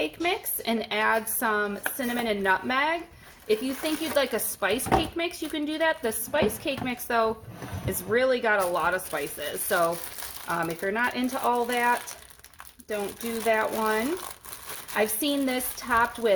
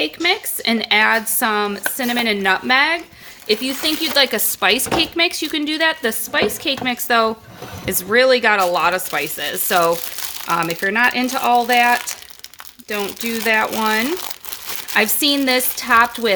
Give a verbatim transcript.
cake mix and add some cinnamon and nutmeg. If you think you'd like a spice cake mix, you can do that. The spice cake mix, though, has really got a lot of spices. So um, if you're not into all that, don't do that one. I've seen this topped with